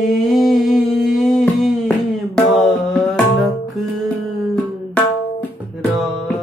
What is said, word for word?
बालक